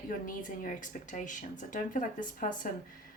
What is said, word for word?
your needs and your expectations. I don't feel like this person